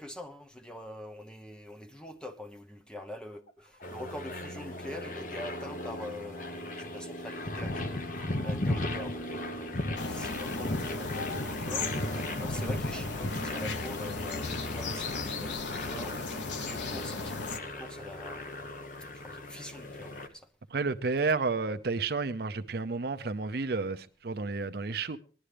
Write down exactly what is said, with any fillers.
que ça, hein. Je veux dire, euh, on est, on est toujours au top, hein, au niveau du nucléaire. Là, le, le record de fusion nucléaire, il a été atteint par euh, la centrale nucléaire, la nucléaire de ici, dans le Nord. Alors, c'est vrai que les Chinois qui tiennent la cour, euh, c'est une course à la je crois que c'est une fission nucléaire, on appelle ça. Après, le P R, euh, Taishan, il marche depuis un moment. Flamanville, euh, c'est toujours dans les, dans les choux.